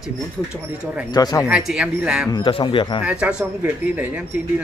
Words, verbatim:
Chỉ muốn thôi cho đi cho rảnh. Cho xong. Hai chị em đi làm. Ừ, cho xong việc ha. Hai cho xong việc đi để em chị đi làm.